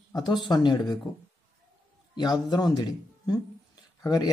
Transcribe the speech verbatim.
ಅಥವಾ ಸೊನ್ನೆ ಇಡಬೇಕು, ಯಾವುದಾದ್ರೂ ಒಂದು ಇಡಿ. ಹ್ಞೂ ಹಾಗಾದ್ರೆ